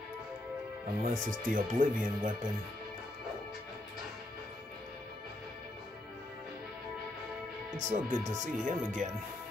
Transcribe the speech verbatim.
Unless it's the Oblivion weapon. It's so good to see him again.